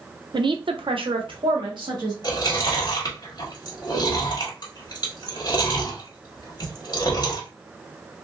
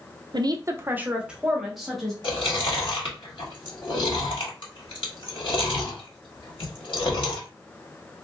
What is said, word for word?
Beneath the pressure of torment such as